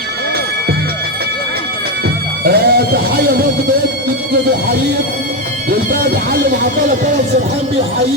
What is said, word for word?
آه تحيه برضه بيت بيحييك والباقي علم عطاله كرم سرحان بيحييك.